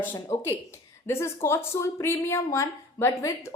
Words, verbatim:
version. Okay, this is Cotswold Premium one, but with